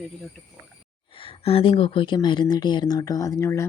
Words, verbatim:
വീട്ടിലോട്ട് പോകാം. ആദ്യം കൊക്കോയ്ക്ക് മരുന്നിടിയായിരുന്നു കേട്ടോ. അതിനുള്ള